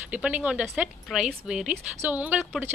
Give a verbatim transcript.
depending on the set price varies. So உங்களுக்கு பிடிச்ச